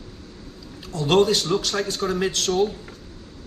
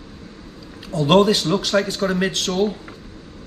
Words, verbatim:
Although this looks like it's got a midsole,